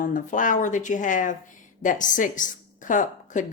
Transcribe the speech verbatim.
on the flour that you have, that sixth cup could